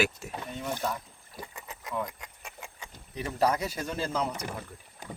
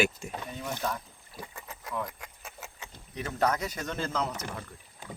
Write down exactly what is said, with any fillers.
দেখতে। এই মাছ ডাকে হয়, এরকম ডাকে, সেজন্য এর নাম হচ্ছে ঘটঘটি।